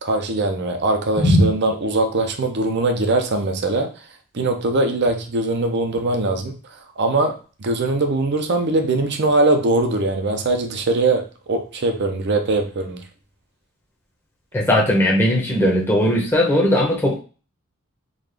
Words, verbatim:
karşı gelme, arkadaşlarından uzaklaşma durumuna girersen mesela bir noktada illaki göz önünde bulundurman lazım. Ama göz önünde bulundursam bile benim için o hala doğrudur yani. Ben sadece dışarıya o şey yapıyorumdur, R P yapıyorumdur. Tesadüf yani benim için de öyle. Doğruysa doğru da ama top